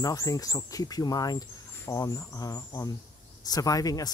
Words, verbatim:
Nothing, so keep your mind on, uh, on surviving as